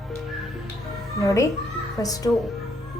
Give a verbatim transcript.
ನೋಡಿ ಫಸ್ಟು